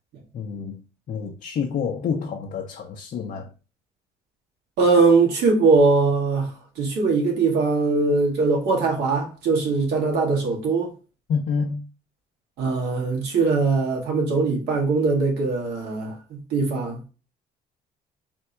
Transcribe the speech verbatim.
嗯，你去过不同的城市吗？嗯，去过，只去过一个地方，叫做渥太华，就是加拿大的首都。嗯哼。呃，去了他们总理办公的那个地方。